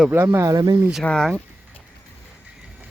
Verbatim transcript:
จบแล้วมาแล้วไม่มีช้าง